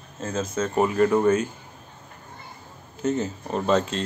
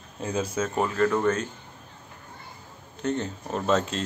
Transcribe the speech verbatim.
इधर से कोलगेट हो गई, ठीक है। और बाकी